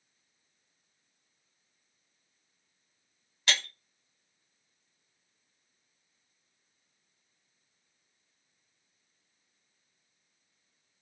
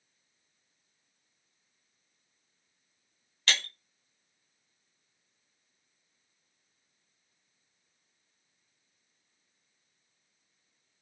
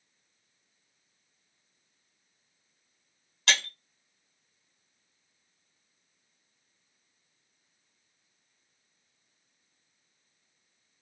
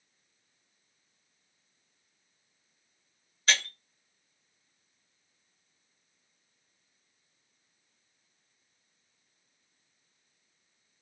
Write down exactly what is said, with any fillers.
(no speech)